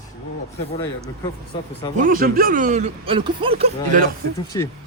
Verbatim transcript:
Bon, après, voilà, il y a le coffre, ça, faut savoir. Oh non, que... j'aime bien le, le, le coffre, le coffre. Ouais, il a l'air fou. C'est tout petit.